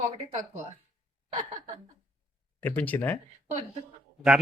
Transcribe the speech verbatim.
ఒకటి తక్కువ తెప్పించిందా?